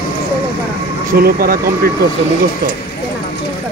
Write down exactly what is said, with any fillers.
ষোলো পারা কমপ্লিট করছো মুখস্থ?